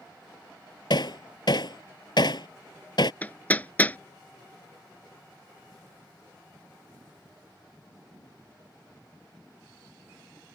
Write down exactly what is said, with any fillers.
(no speech)